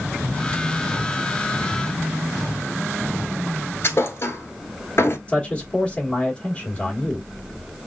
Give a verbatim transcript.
Such as forcing my attentions on you.